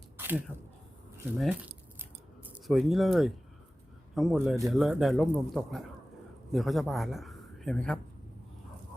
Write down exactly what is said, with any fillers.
นี่ครับเห็นไหมสวยอย่างนี้เลยทั้งหมดเลยเดี๋ยวแดดร่มลมตกละเดี๋ยวเขาจะบานละเห็นไหมครับ